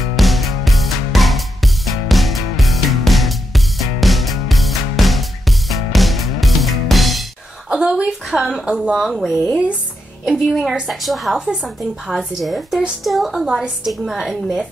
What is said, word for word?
Although we've come a long ways in viewing our sexual health as something positive, there's still a lot of stigma and myth